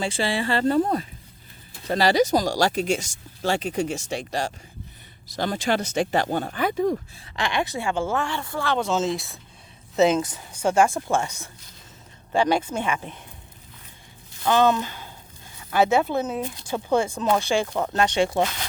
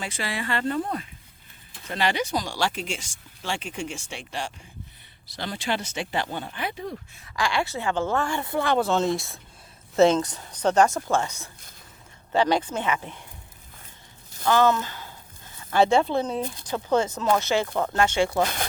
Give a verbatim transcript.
Make sure I ain't have no more. So now this one look like it gets like it could get staked up. So I'm gonna try to stake that one up. I do. I actually have a lot of flowers on these things, so that's a plus. That makes me happy. Um, I definitely need to put some more shade cloth, not shade cloth,